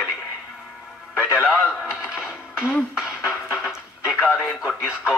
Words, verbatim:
बेटेलाल दिखा दे इनको डिस्को।